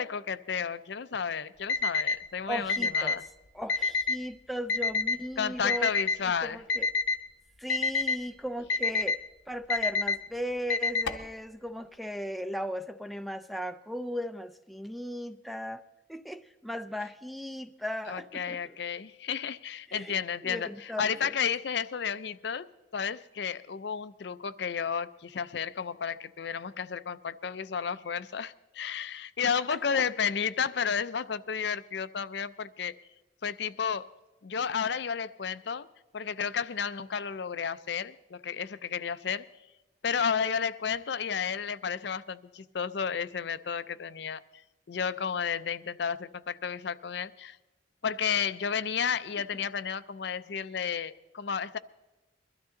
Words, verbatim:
coqueteo. Quiero saber, quiero saber. Estoy muy emocionada. Ojitos, ojitos, yo miro. Contacto visual. Como que, sí, como que parpadear más veces, como que la voz se pone más aguda, más finita, más bajita. Ok, ok. Entiendo, entiendo. Entonces, ahorita que dices eso de ojitos, sabes que hubo un truco que yo quise hacer como para que tuviéramos que hacer contacto visual a fuerza. Y da un poco de penita, pero es bastante divertido también porque fue tipo, yo ahora yo le cuento, porque creo que al final nunca lo logré hacer, lo que, eso que quería hacer, pero ahora yo le cuento y a él le parece bastante chistoso ese método que tenía yo como de, de intentar hacer contacto visual con él, porque yo venía y yo tenía planeado como decirle, como estar